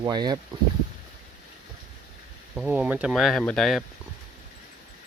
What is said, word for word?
ไวครับโอ้โหมันจะมาให้มาได้ครับ